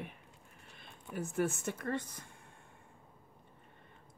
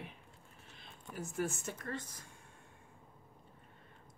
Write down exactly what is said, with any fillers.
is the stickers.